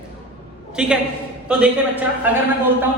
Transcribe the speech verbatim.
ठीक है, तो देखिए बच्चा, अगर मैं बोलता हूं